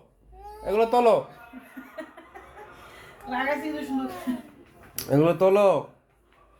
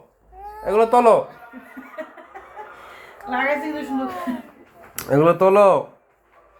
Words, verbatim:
এগুলো তোলো, এগুলো তোলো।